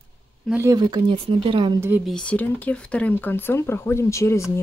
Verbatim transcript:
На левый конец набираем две бисеринки, вторым концом проходим через низ.